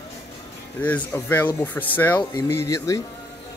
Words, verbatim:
It is available for sale immediately.